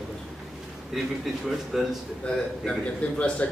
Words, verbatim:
three fifty students girls. Uh, get infrastructure.